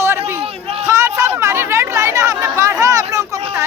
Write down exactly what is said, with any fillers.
और भी खान साहब हमारी रेड लाइन है, हमने बारह आप लोगों को बताया।